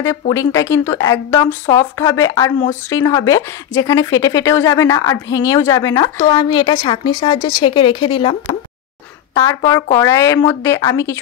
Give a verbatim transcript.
পুডিংটা কিন্তু একদম সফট হবে আর মসৃণ হবে, যেখানে ফেটে ফেটেও যাবে না আর ভেঙেও যাবে না। তো আমি এটা ছাঁকনির সাহায্যে ছেঁকে রেখে দিলাম। তারপর কড়াইয়ের মধ্যে আমি কিছু